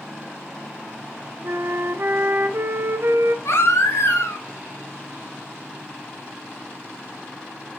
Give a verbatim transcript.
(no speech)